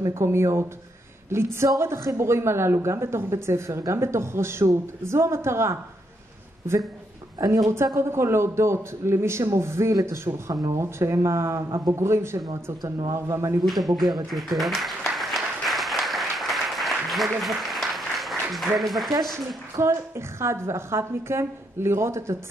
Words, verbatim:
מקומיות, ליצור את החיבורים הללו גם בתוך בית ספר, גם בתוך רשות, זו המטרה. ואני רוצה קודם כל להודות למי שמוביל את השולחנות, שהם הבוגרים של מועצות הנוער והמנהיגות הבוגרת יותר, ולבקש מכל אחד ואחת מכם לראות את